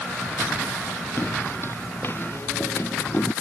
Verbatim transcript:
(no speech)